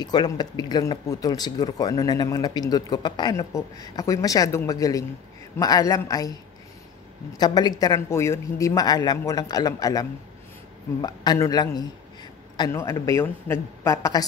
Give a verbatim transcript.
Hindi ko alam ba't biglang naputol. Siguro ko ano na namang napindot ko. Paano po? Ako'y masyadong magaling. Maalam ay. Kabaligtaran po yun. Hindi maalam. Walang kaalam-alam. Ano lang eh. Ano? Ano ba yun? Nagpapakas